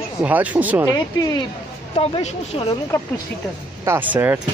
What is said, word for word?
O rádio funciona? O tape talvez funcione, eu nunca pus fita. Tá certo.